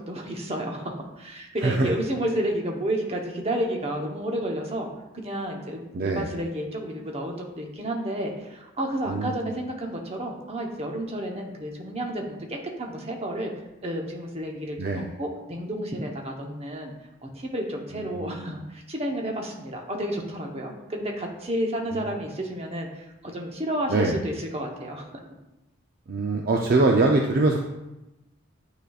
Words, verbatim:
또 있어요. 그냥 이게 음식물 쓰레기가 모이기까지 기다리기가 너무 오래 걸려서 그냥 인제 일반 네. 쓰레기에 쪼금 일부 넣은 적도 있긴 한데 아 그래서 아까 전에 음. 생각한 것처럼 아 이제 여름철에는 그 종량제 봉투 깨끗한 거 새 거를 음식물 쓰레기를 좀 네. 넣고 냉동실에다가 넣는 어 팁을 좀 새로 음. 실행을 해 봤습니다. 어 되게 좋더라고요. 근데 같이 사는 사람이 음. 있으시면은 어 좀 싫어하실 수도 네. 있을 것 같아요. 음. 아 제가 이야기 들으면서